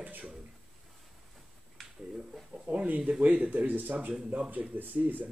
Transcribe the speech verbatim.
actual. Uh, only in the way that there is a subject and object that sees.